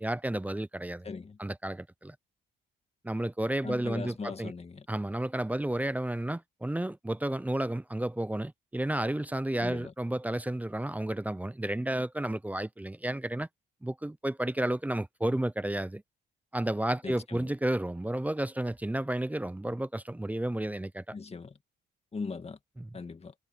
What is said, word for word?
யார்ட்டயும் அந்த பதில் கிடையாதுங்க. சரிங்க. அந்த காலகட்டத்தில. நம்மளுக்கு ஒரே பதில் வந்து அட்டகாசமா பார்த்தீங்க சொன்னீங்க. ஆமா. நம்மளுக்கான பதில் ஒரே இடம் என்னன்னா, ஒண்ணு புத்தகம், நூலகம் அங்க போகணும். இல்லன்னா அறிவியல் சார்ந்து யார் கண்டிப்பா. ரொம்ப தலை சிறந்து இருக்காங்களோ அவங்ககிட்ட தான் போகணும். இந்த 2க்கும் நம்மளுக்கு வாய்ப்பு இல்லைங்க. ஏன்னு கேட்டீங்கன்னா, புக்குக்கு போய் படிக்கிற அளவுக்கு நமக்கு பொறுமை கிடையாது. அந்த வார்த்தைய நிச்சயமா, புரிஞ்சுக்கிறது ரொம்ப ரொம்ப கஷ்டங்க. சின்ன பையனுக்கு ரொம்ப ரொம்ப கஷ்டம். முடியவே முடியாது என்னை கேட்டா. நிச்சயமா. உண்மதான். ம். கண்டிப்பா.